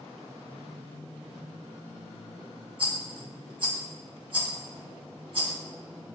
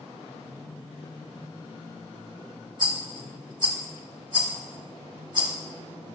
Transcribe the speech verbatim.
(no speech)